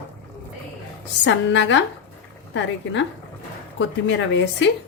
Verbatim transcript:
సన్నగా తరిగిన కొత్తిమీర వేసి